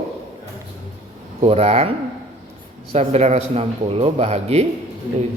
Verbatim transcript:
kurang sembilan ratus enam puluh bahagi tujuh.